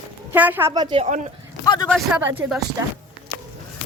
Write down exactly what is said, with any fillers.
হ্যাঁ সাপ আছে, অজগর সাপ আছে দশটা।